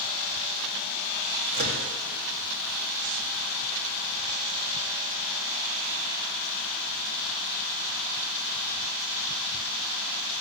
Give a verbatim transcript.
(no speech)